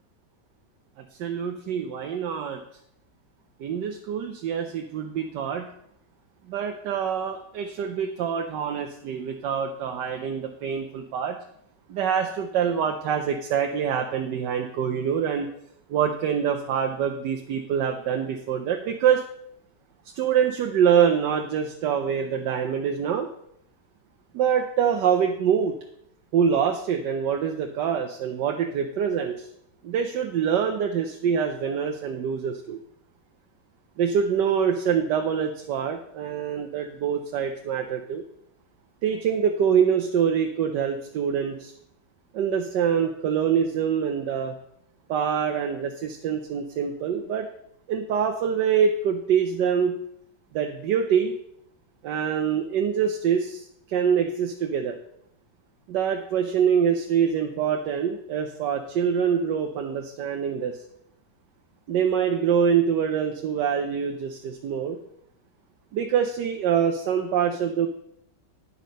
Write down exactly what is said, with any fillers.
Absolutely, why not? In the schools, yes, it would be taught, but uh, it should be taught honestly without uh, hiding the painful parts. They has to tell what has exactly happened behind Kohinoor and what kind of hard work these people have done before that, because students should learn not just uh, where the diamond is now, but uh, how it moved, who lost it, and what is the cause, and what it represents. They should learn that history has winners and losers too. They should know it's a double-edged sword and that both sides matter too. Teaching the Kohinoor story could help students understand colonialism and the power and resistance in simple but in powerful way. It could teach them that beauty and injustice can exist together. That questioning history is important. If our children grow up understanding this, they might grow into adults who value justice more. Because see, uh, some parts of the